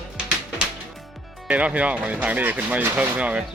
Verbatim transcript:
เนาะพี่น้องวันนี้ทางนี้ขึ้นมาอยู่เพิ่มพี่น้องเลย